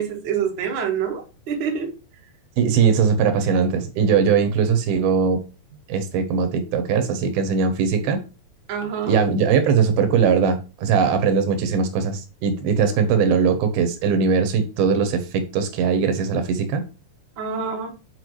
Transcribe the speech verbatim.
esos, esos temas, ¿no? Sí, sí, son súper apasionantes. Y yo, yo incluso sigo este, como TikTokers, así que enseñan física. Y a, Ajá. mí- a mí me parece súper cool, la verdad. O sea, aprendes muchísimas cosas y, y te das cuenta de lo loco que es el universo y todos los efectos que hay gracias a la física. Ajá.